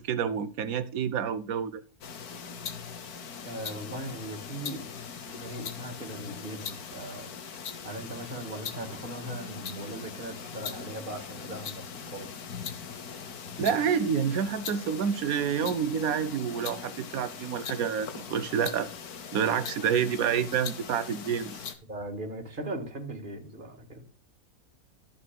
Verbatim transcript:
كده، وامكانيات ايه بقى والجو ده؟ آه والله هي في يعني اسمها كده البيت. هل انت مثلا ولا انت هتاخدها مثلا ولا انت كده تشتغل عليها بقى عشان ده خالص؟ لا عادي يعني فاهم، حتى استخدام ش- يومي كده عادي، ولو حبيت تلعب جيم ولا حاجة ما تقولش لأ. ده بالعكس، ده هي دي بقى ايه فاهم بتاعة الجيمز. ده جامد، انت شكلك بتحب الجيمز بقى على كده.